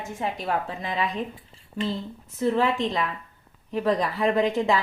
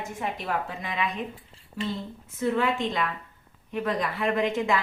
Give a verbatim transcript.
भाजीसाठी वापरणार आहेत मी सुरुवातीला हे बघा हरभऱ्याचे दाणे